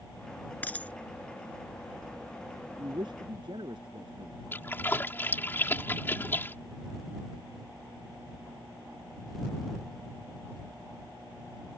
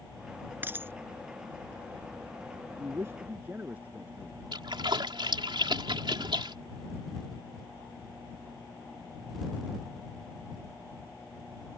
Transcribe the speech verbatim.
You wish to be generous with me.